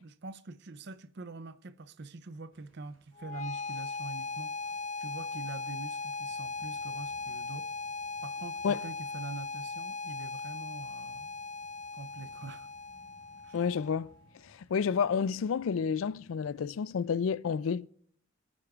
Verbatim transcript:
Je pense que tu- ça, tu peux le remarquer parce que si tu vois quelqu'un qui fait la musculation uniquement, tu vois qu'il a des muscles qui sont plus grosses que d'autres. Par contre, Ouais, quelqu'un qui fait la natation, il est vraiment euh, complet, quoi. ouais, je vois. Oui, je vois. On dit souvent que les gens qui font de la natation sont taillés en V.